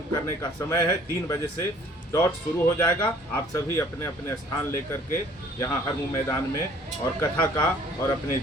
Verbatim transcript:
करने का समय है। तीन बजे से डॉट शुरू हो जाएगा। आप सभी अपने अपने स्थान लेकर के यहाँ हरमू मैदान में और कथा का और अपने